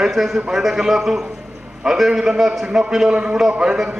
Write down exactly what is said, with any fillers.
దయచేసి బయటకు వెళ్ళొద్దు. అదే విధంగా చిన్న పిల్లలను కూడా బయటకు